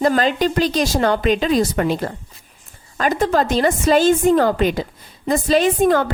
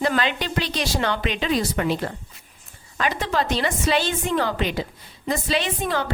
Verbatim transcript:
இந்த multiplication operator use பண்ணிக்கலாம். அடுத்து பார்த்தீங்கன்னா ஸ்லைசிங் ஆப்ரேட்டர். இந்த ஸ்லைசிங் ஆப்ரேட்டர்